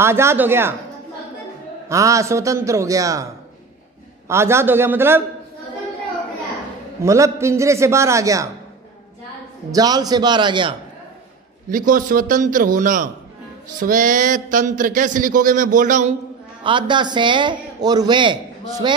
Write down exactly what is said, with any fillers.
आजाद हो गया, हाँ स्वतंत्र हो गया। आजाद हो गया मतलब स्वतंत्र हो गया, मतलब पिंजरे से बाहर आ गया, जाल से बाहर आ गया। लिखो स्वतंत्र होना, स्वतंत्र कैसे लिखोगे, मैं बोल रहा हूं आधा से और वे स्व